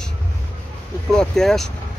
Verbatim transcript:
o protesto